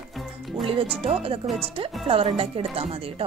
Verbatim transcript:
ഉള്ളി വെച്ചിട്ടോ ഇതൊക്കെ വെച്ചിട്ട് ഫ്ലവർ ഉണ്ടാക്കി എടുത്താൽ മതി കേട്ടോ.